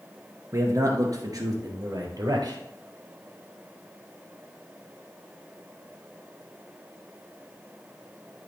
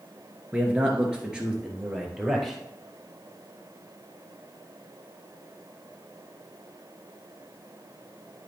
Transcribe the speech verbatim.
We have not looked for truth in the right direction.